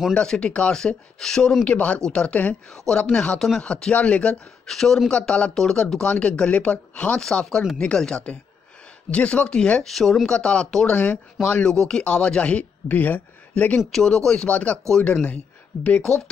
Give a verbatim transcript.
Honda city car से showroom के बाहर उतरते हैं और अपने हाथों में हथियार लेकर शोरूम का ताला तोड़कर दुकान के गल्ले पर हाथ साफ कर निकल जाते हैं। जिस वक्त यह शोरूम का ताला तोड़ रहे हैं वहाँ लोगों की आवाजाही भी है, लेकिन चोरों को इस बात का कोई डर नहीं। बेखौफ